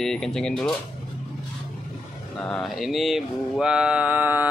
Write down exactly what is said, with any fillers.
Dikencengin dulu. Nah, ini buat